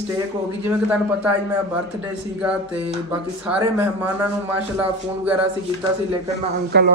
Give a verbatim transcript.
mistake ਹੋ ਗਈ, ਜਿਵੇਂ ਕਿ ਤੁਹਾਨੂੰ ਪਤਾ ਅੱਜ ਮੇਰਾ ਬਰਥਡੇ ਸੀਗਾ ਤੇ ਬਾਕੀ ਸਾਰੇ ਮਹਿਮਾਨਾਂ ਨੂੰ ਮਾਸ਼ਾਅੱਲਾ ਫੋਨ ਵਗੈਰਾ ਸੀ ਕੀਤਾ ਸੀ, ਲੇਕਿਨ ਅੰਕਲ